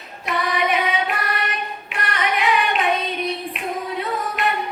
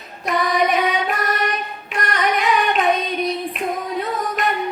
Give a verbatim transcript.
കാലമായി കാലവൈരി